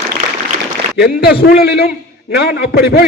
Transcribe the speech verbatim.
எந்த சூழலிலும் நான் அப்படி போய்